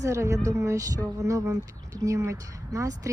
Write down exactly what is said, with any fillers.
Зараз я думаю, що воно вам підніме настрій.